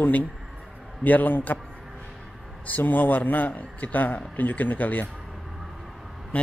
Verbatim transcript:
kuning biar lengkap semua warna kita tunjukin ke kalian.